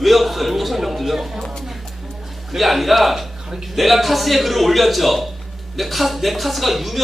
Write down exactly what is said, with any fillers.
왜 없어요? 또 설명드려. 그게 아니라 내가 카스에 글을 올렸죠. 내, 카, 내 카스가 유명